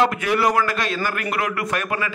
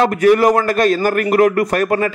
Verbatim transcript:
జైల్లో ఉండగా inner ring road, fibre net